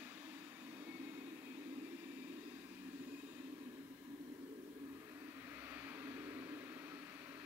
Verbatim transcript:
(no speech)